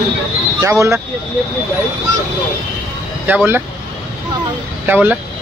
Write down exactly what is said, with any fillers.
क्या बोल रहा क्या बोल रहा क्या बोल रहा